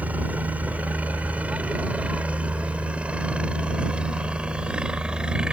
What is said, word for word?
(no speech)